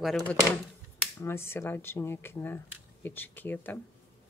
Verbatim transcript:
Agora eu vou dar uma seladinha aqui na etiqueta.